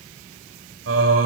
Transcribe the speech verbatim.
Uh,